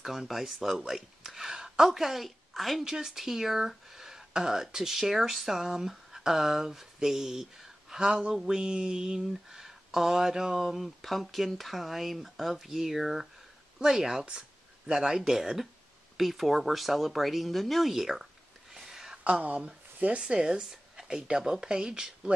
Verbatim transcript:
gone by slowly. Okay, I'm just here uh, to share some of the Halloween, autumn, pumpkin time of year layouts that I did before we're celebrating the new year. Um, this is a double page layout.